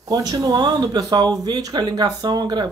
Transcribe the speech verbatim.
Continuando, pessoal, o vídeo com a ligação